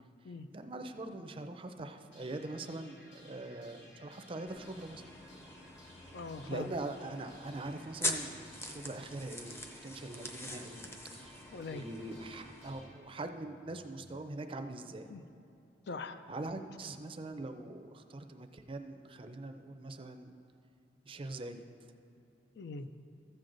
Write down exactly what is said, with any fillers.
إمم. لأ معلش برضه مش هاروح أفتح في عيادة مثلًا آآ مش هاروح أفتح عيادة في شُبرا مثلًا. آه لإن فاهمك. أنا أنا عارف مثلًا شُبرا آخرها إيه الpotential اللي هييجي منها قليل. إيه، الح أهو حجم الناس ومستواهم هناك عامل إزاي. صح. على عكس مثلًا لو اخترت مكان خلّينا نقول مثلًا الشيخ زايد. إمم.